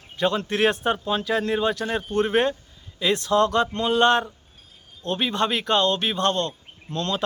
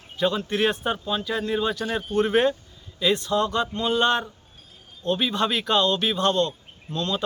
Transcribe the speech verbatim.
যখন ত্রিস্তর পঞ্চায়েত নির্বাচনের পূর্বে এই শওকত মোল্লার অভিভাবিকা অভিভাবক মমতা